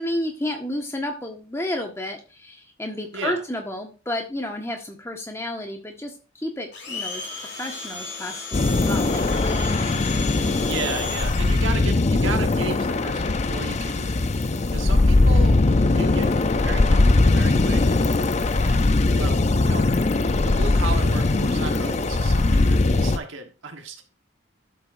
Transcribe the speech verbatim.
I mean, you can't loosen up a little bit and be Yeah. personable, but you know, and have some personality, but just keep it, you know, as professional as possible as well. Yeah, yeah. And you gotta get you gotta gauge the person before you do anything. Because some people do get very comfortable very quick. Think about, you know, blue collar workforce. I don't know if this is something that it's like an understanding.